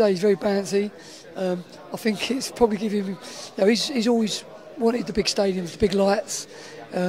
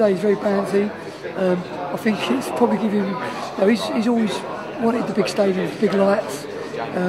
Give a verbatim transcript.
He's very bouncy. Um, I think it's probably give him. You know, he's, he's always wanted the big stadiums, big lights. Um,